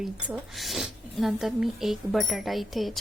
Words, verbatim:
नंतर मी एक बटाटा इथे